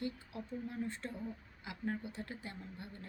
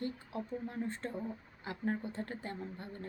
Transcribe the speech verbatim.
ঠিক অপর মানুষটাও আপনার কথাটা তেমন ভাবে না।